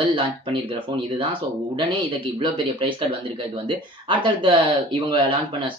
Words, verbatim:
Launch பண்ணியிருக்கிற phone இதுதான். So உடனே இதுக்கு இவ்வளோ பெரிய ப்ரைஸ் கார்டு வந்திருக்கிறது வந்து அடுத்தடுத்த இவங்க லான்ச் பண்ண